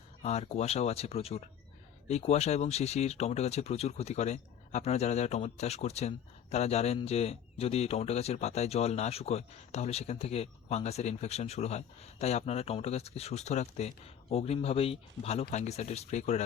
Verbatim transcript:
আর কুয়াশাও আছে প্রচুর। এই কুয়াশা এবং শিশির টমেটো গাছে প্রচুর ক্ষতি করে। আপনারা যারা যারা টমেটো চাষ করছেন তারা জানেন যে যদি টমেটো গাছের পাতায় জল না শুকোয় তাহলে সেখান থেকে ফাঙ্গাসের ইনফেকশন শুরু হয়। তাই আপনারা টমেটো গাছকে সুস্থ রাখতে অগ্রিমভাবেই ভালো ফাঙ্গিসাইডের স্প্রে করে